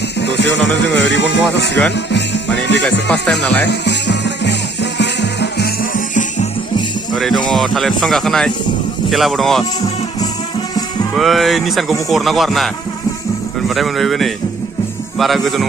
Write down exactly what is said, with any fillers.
दसे उनावनो जोङो रिबनखौ हास'सिगोन माने देग्लायसो फार्स्ट टाइम नालाय। ओरै दङ थालिर बिफां गाखोनाय खेलाबो दङ। बै निसानखौ बख'हरनांगौ आरो ना, मोनबाथाय मोनबायबो नै बारा गोजौ नङा।